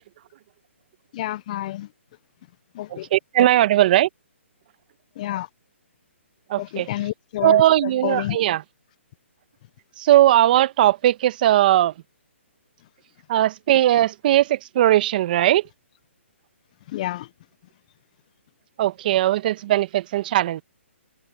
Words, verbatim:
Yeah, hi. Okay. Okay. Am I audible, right? Yeah. Okay, Okay. can we start So, you know, recording? yeah. So our topic is uh, uh, space, uh, space exploration, right? Yeah. Okay, uh, with its benefits and challenges.